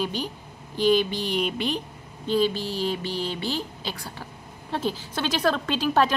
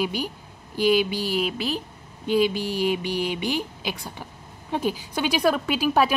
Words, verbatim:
A B, A B, A B, A B, A B, A B, et cetera. Okay, so which is a repeating pattern